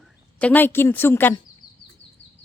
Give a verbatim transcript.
จังน้อยกินซุ่มกัน